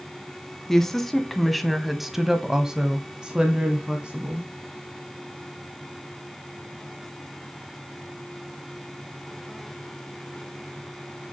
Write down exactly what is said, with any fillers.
The assistant commissioner had stood up also, slender and flexible.